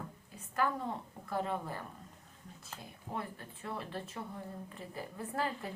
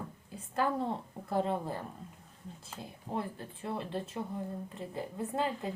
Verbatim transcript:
і стану королем. Ось до чого, до чого він прийде. Ви знаєте,